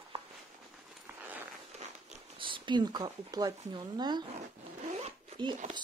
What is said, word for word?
Спинка уплотненная и